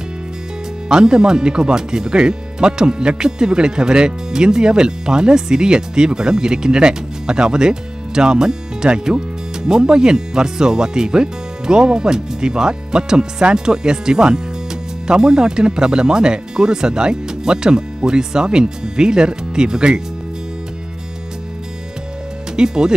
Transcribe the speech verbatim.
அந்தமான் நிக்கோபார் தீவுகள் மற்றும் லட்சத்தீவுகளை தவிர இந்தியாவில் பல சிறிய தீவுகளும் இருக்கின்றன. அதாவது டாமன், டையூ, மும்பையின் வர்சோவா தீவு, கோவாவின் திவார் மற்றும் சாண்டோ எஸ்டிவான், தமிழ்நாட்டின் பிரபலமான குருசதாய் மற்றும் ஒரிசாவின் வீலர் தீவுகள். இப்போது